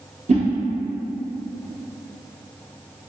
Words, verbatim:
(no speech)